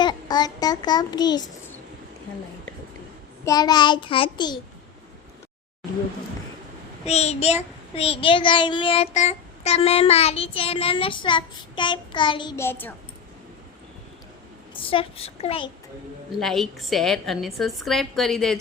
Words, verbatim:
आता का प्लीज त्या लाईट होती त्या लाईट होती वीडियो वीडियो ગમ્યો તો તમે મારી ચેનલને સબસ્ક્રાઇબ કરી દેજો સબસ્ક્રાઇબ લાઈક શેર અને સબસ્ક્રાઇબ કરી દેજો।